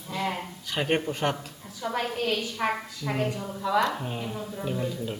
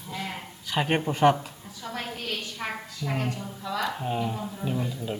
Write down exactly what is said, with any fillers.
হ্যাঁ শাকের প্রসাদ সবাইকে এই শাক শাকের ঝোল খাওয়া নিমন্ত্রণ।